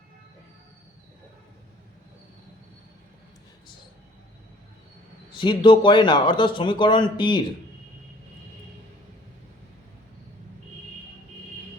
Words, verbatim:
সিদ্ধ করে না, অর্থাৎ সমীকরণটির